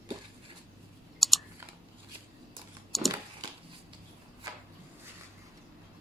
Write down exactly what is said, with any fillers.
(no speech)